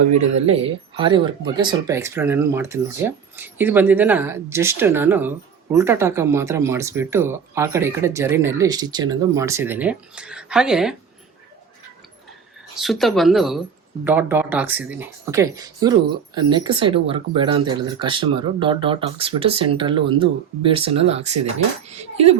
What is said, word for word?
ವಿಡಿಯೋದಲ್ಲಿ ಆರಿ ವರ್ಕ್ ಬಗ್ಗೆ ಸ್ವಲ್ಪ ಎಕ್ಸ್ಪ್ಲೇನ್ ಮಾಡ್ತೀನಿ ನೋಡಿ. ಇದು ಬಂದಿದ್ದನ್ನು ಜಸ್ಟ್ ನಾನು ಉಲ್ಟಾ ಟಾಕ ಮಾತ್ರ ಮಾಡಿಸ್ಬಿಟ್ಟು ಆ ಕಡೆ ಈ ಕಡೆ ಜರಿನಲ್ಲಿ ಸ್ಟಿಚ್ ಅನ್ನೋದು ಮಾಡಿಸಿದ್ದೀನಿ. ಹಾಗೆ ಸುತ್ತ ಬಂದು ಡಾಟ್ ಡಾಟ್ ಹಾಕ್ಸಿದ್ದೀನಿ. ಓಕೆ, ಇವರು ನೆಕ್ ಸೈಡು ವರ್ಕ್ ಬೇಡ ಅಂತ ಹೇಳಿದ್ರು ಕಸ್ಟಮರು. ಡಾಟ್ ಡಾಟ್ ಹಾಕ್ಸ್ಬಿಟ್ಟು ಸೆಂಟ್ರಲ್ಲೂ ಒಂದು ಬೀಡ್ಸ್ ಅನ್ನೋದು ಹಾಕ್ಸಿದ್ದೀನಿ. ಇದು